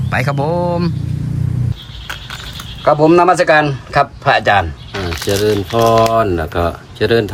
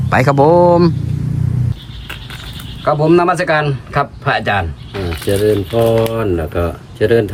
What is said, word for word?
ไปครับผมครับผมนมัสการครับพระอาจารย์เจริญพรแล้วก็เจริญ